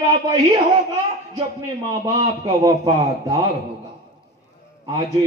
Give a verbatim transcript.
वही होगा जो अपने माँ बाप का वफादार होगा। आज